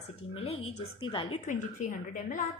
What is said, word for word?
Capacity मिलेगी जिसकी value तेईस सौ एम एल आती है।